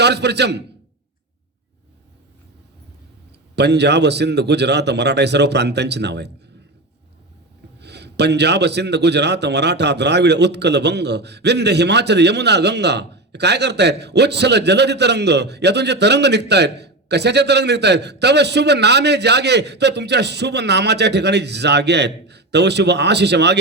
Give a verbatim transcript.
Torch परचम. पंजाब, सिंध, गुजरात, मराठा हे सर्व प्रांतांची नाव आहेत. पंजाब, सिंध, गुजरात, मराठा, द्राविड, उत्कल, वंग, विंध्य, हिमाचल, यमुना, गंगा काय करतायत? उच्छल जलधी तरंग. यातून जे तरंग निघतायत, कशाचे तरंग निघतायत? तव शुभ नामे जागे. तर तुमच्या शुभ नामाच्या ठिकाणी जागे आहेत. तव शुभ आशिष मागे.